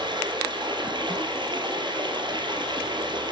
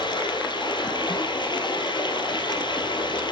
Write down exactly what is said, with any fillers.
(no speech)